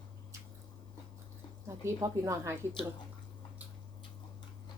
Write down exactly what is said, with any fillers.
นาทีพ่อพี่น้องหายคิดถึง